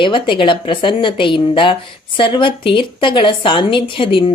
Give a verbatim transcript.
ದೇವತೆಗಳ ಪ್ರಸನ್ನತೆಯಿಂದ ಸರ್ವ ತೀರ್ಥಗಳ ಸಾನ್ನಿಧ್ಯದಿಂದ